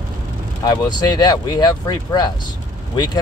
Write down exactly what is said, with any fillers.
I will say that we have free press. We can